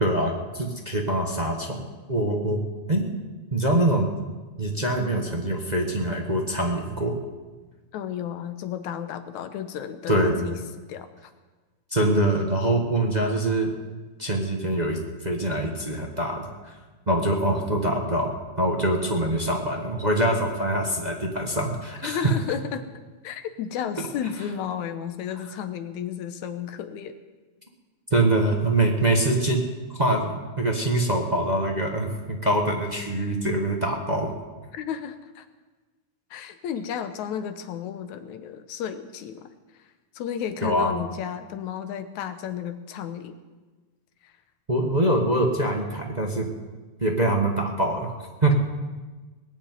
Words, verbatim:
对啊，就是可以帮它杀虫。我我哎，你知道那种你家里面有曾经有飞进来过苍蝇过？嗯，有啊，怎么打都打不到，就只能等它自己对，死掉。真的。然后我们家就是前几天有一飞进来一只很大的，然后我就哦都打不到，然后我就出门去上班了。回家的时候发现它死在地板上。你家有四只猫诶，哇塞，那只苍蝇一定是生无可恋。真的每每次进画那个新手跑到那个很高等的区域，直接被打爆。那你家有装那个宠物的那个摄影机吗？说不定可以有看到你啊，家的猫在大战那个苍蝇。我我有我有架一台，但是也被他们打爆了。